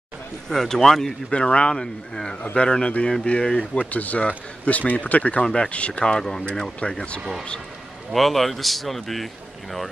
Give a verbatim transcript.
Uh, DeJuan, you, you've been around and uh, a veteran of the N B A. What does uh, this mean, particularly coming back to Chicago and being able to play against the Bulls? Well, uh, this is going to be, you know,